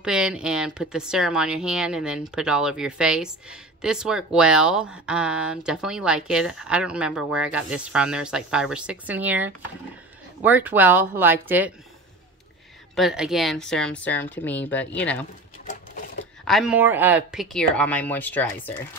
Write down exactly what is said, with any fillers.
open and put the serum on your hand and then put it all over your face. This worked well. Um, definitely like it. I don't remember where I got this from. There's like five or six in here. Worked well. Liked it. But again, serum, serum to me. But, you know, I'm more uh, pickier on my moisturizer.